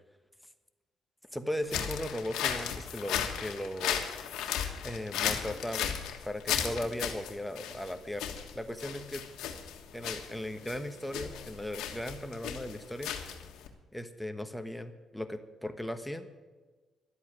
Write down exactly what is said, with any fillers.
Se puede decir que unos robots gigantes que lo, que lo eh, maltrataban para que todavía volviera a la Tierra. La cuestión es que en el, en la gran historia, en el gran panorama de la historia, este, no sabían lo que, por qué lo hacían.